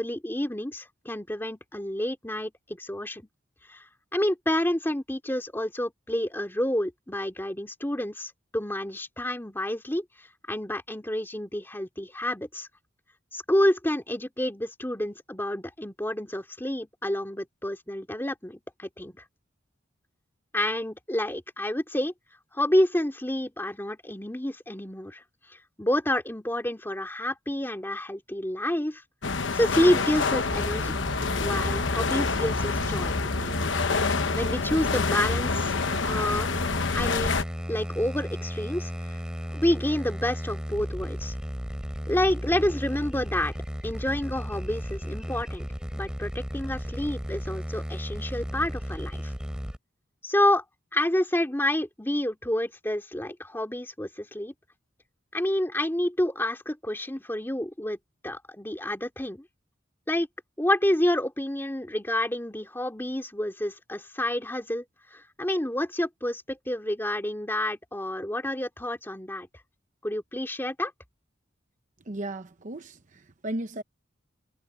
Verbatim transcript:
early evenings can prevent a late night exhaustion. I mean, parents and teachers also play a role by guiding students to manage time wisely and by encouraging the healthy habits. Schools can educate the students about the importance of sleep along with personal development, I think. And, like I would say, hobbies and sleep are not enemies anymore. Both are important for a happy and a healthy life. So, sleep gives us energy, while hobbies gives us joy. When we choose the balance, uh, I mean, like over extremes, we gain the best of both worlds. Like, let us remember that enjoying our hobbies is important, but protecting our sleep is also essential part of our life. So, as I said, my view towards this, like hobbies versus sleep, I mean, I need to ask a question for you with the, the other thing. Like, what is your opinion regarding the hobbies versus a side hustle? I mean, what's your perspective regarding that, or what are your thoughts on that? Could you please share that? Yeah, of course. When you said